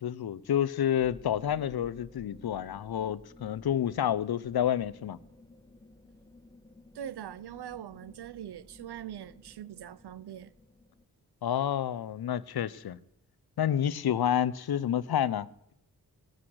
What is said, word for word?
私塾就是早餐的时候是自己做，然后可能中午、下午都是在外面吃嘛。对的，因为我们这里去外面吃比较方便。哦，那确实。那你喜欢吃什么菜呢？